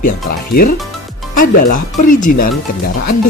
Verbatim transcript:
Yang terakhir adalah perizinan kendaraan besar.